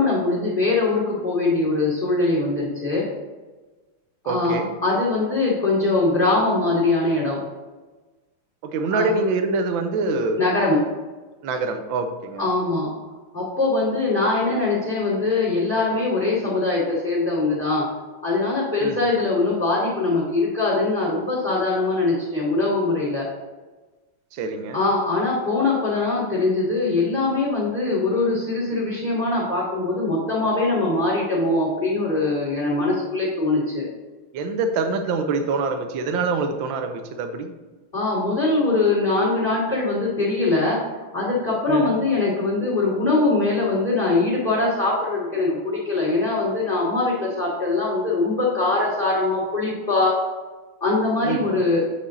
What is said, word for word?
திருமணம் முடிஞ்சு வேற ஊருக்கு போ வேண்டிய ஒரு சூழ்நிலை வந்துருச்சு. ஆ ஓகே. அது வந்து கொஞ்சம் கிராமம் மாதிரியான இடம். ஓகே. முன்னாடி ஆ. நீங்க இருந்தது வந்து நகரம். நகரம். ஓகேங்க. ஆமா. அப்போ வந்து நான் என்ன நெனச்சேன் வந்து எல்லாருமே ஒரே சமுதாயத்த சேர்ந்தவங்க தான். அதனால பெருசா ம். இதுல ஒண்ணும் பாதிப்பு நமக்கு இருக்காதுன்னு நான் ரொம்ப சாதாரணமா நெனச்சுட்டேன் உணவு முறையில. சரிங்க. ஆ ஆனா போனப்ப தான் தெரிஞ்சது எல்லாமே வந்து ஒரு ஒரு சிறு சிறு விஷயமா நான் பார்க்கும்போது மொத்தமாவே நம்ம மாறிட்டோமோ! அப்படின்னு ஒரு என் மனசுக்குள்ளே தோணுச்சு. எந்த தருணத்துல உங்களுக்கு அப்படி தோண ஆரம்பிச்சு? எதனால உங்களுக்கு தோண ஆரம்பிச்சது அப்படி? ஆ முதல் ஒரு நான்கு நாட்கள் வந்து தெரியல. அதுக்கப்புறம் ம். வந்து எனக்கு வந்து ஒரு உணவு மேல வந்து நான் ஈடுபாடா சாப்பிடுறதுக்கு எனக்கு புடிக்கல. ஏன்னா வந்து நான் அம்மா வீட்ல சாப்பிட்டதெல்லாம் வந்து ரொம்ப காரசாரமா, புளிப்பா அந்த மாரி ம். ஒரு